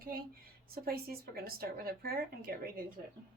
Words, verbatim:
Okay, so Pisces, we're going to start with a prayer and get right into it.